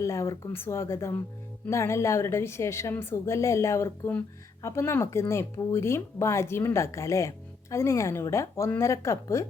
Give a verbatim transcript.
എല്ലാവർക്കും സ്വാഗതം. എന്താണ് എല്ലാവരുടെ വിശേഷം? സുഖമല്ലേ എല്ലാവർക്കും? അപ്പം നമുക്കിന്ന് പൂരിയും ബാജിയും ഉണ്ടാക്കാം അല്ലേ? അതിന് ഞാനിവിടെ ഒന്നര കപ്പ്